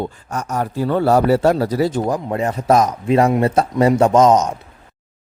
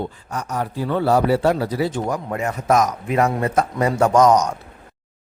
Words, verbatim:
આ આરતીનો લાભ લેતા નજરે જોવા મળ્યા હતા. વિરાંગ મહેતા, મહેમદાબાદ.